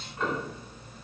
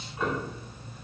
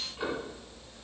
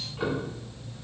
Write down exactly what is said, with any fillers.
(no speech)